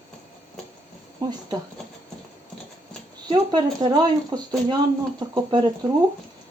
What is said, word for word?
Ось так. Все перетираю постійно, тако перетру.